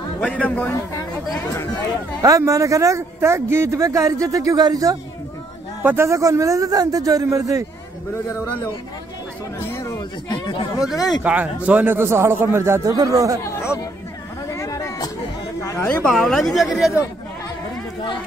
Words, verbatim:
मैंने कहना गीत पे गाड़ी जाते क्यों गाड़ी जा पता से कौन मिले थे चोरी मर जाए सोने तो सहाड़ को मर जाते हो कर रो है बावला की जगह